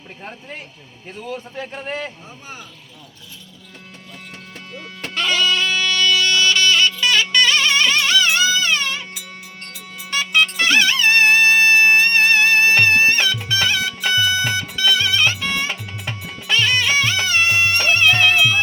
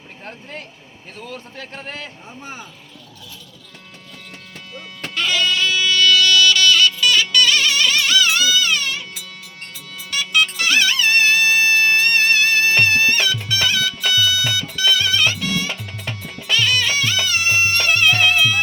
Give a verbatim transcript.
இப்படி கருத்திலே இது ஊர் சத்து வைக்கிறது. ஆமா